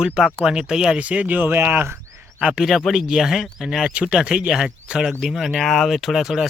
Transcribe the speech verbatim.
ફૂલ પાકવાની તૈયારી છે। જો હવે આ આ પીરા પડી ગયા હે અને આ છૂટા થઈ ગયા સળગદીમાં અને આ હવે થોડા થોડા